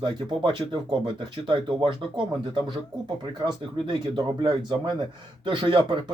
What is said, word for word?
Побачите в коментах, читайте уважно коменти, там вже купа прекрасних людей, які доробляють за мене те, що я